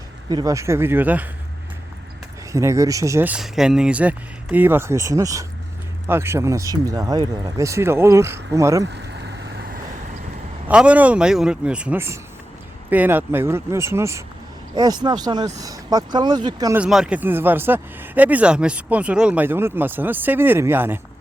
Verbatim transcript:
Bir başka videoda yine görüşeceğiz. Kendinize iyi bakıyorsunuz. Akşamınız şimdiden hayırlara vesile olur umarım. Abone olmayı unutmuyorsunuz. Beğeni atmayı unutmuyorsunuz. Esnafsanız, bakkalınız, dükkanınız, marketiniz varsa e bir zahmet sponsor olmayı da unutmazsanız sevinirim yani.